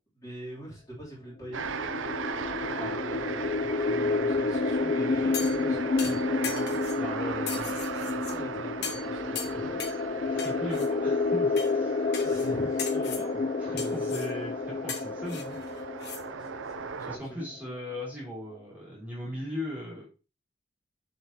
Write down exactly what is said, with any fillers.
Mais ouais, parce que de base, ils voulaient pas y aller. Ah, après, dans cette discussion, il y avait déjà eu aussi. Bah ouais, ouais, ouais. Du coup, ça a été un peu compliqué pour eux. C'est quoi les C'est bizarre, hein. C'est très fort, c'est excellent, hein. C'est c'est c'est Parce qu'en c'est plus, euh, vas-y gros, euh, niveau milieu, euh,